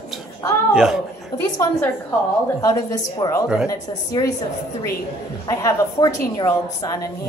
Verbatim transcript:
Oh, yeah. Well, these ones are called Out of This World, right. And it's a series of three. I have a fourteen-year-old son, and he